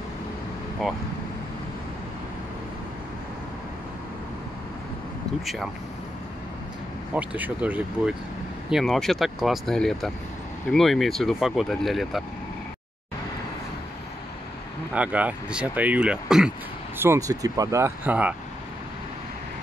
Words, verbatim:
О. Туча. Может, еще дождик будет. Не, ну вообще так классное лето. Ну, имеется в виду погода для лета. Ага, десятое июля. Солнце типа, да? Ага.